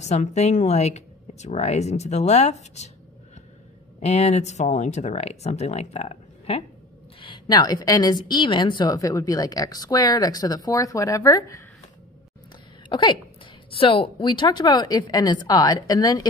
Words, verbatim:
something like it's rising to the left and it's falling to the right, something like that, okay? Now, if n is even, so if it would be like x squared, x to the fourth, whatever. Okay, so we talked about if n is odd, and then if